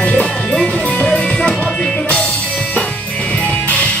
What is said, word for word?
(no speech)